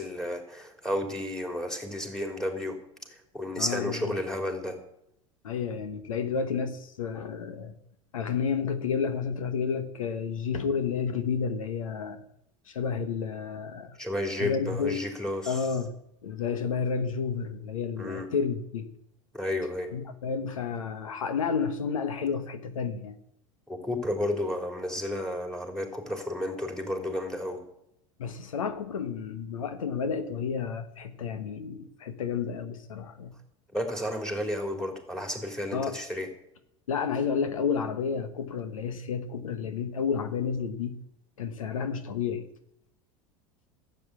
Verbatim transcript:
الاودي مرسيدس بي ام دبليو والنيسان اه وشغل الهبل ده. ايوه، يعني تلاقي دلوقتي ناس آه، اغنياء ممكن تجيب لك مثلا، تروح تجيب لك آه، جي تور اللي هي الجديده، اللي هي شبه ال شبه الجيب الرانج الجي روفر. كلاس. اه، زي شبه الرانج روفر اللي هي امم التربو دي. ايوه ايوه. فاهم؟ خ- نقلوا نفسهم نقله حلوه في حته تانيه يعني. وكوبرا برضو بقى منزلة العربية كوبرا فورمنتور دي برضو جامدة أوي. بس الصراحه كوبرا من وقت ما بدات وهي في حته، يعني في حته جامده قوي الصراحه يعني. بالك أسعارها مش غالية أوي برضو على حسب الفئة اللي أنت اه، هتشتريها. لا انا عايز اقول لك، اول عربيه كوبرا اللي هي السيات كوبرا اللي دي اول عربيه نزلت دي، كان سعرها مش طبيعي.